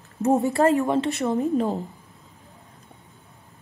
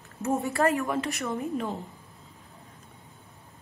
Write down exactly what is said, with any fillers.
Bhuvika, you want to show me? No.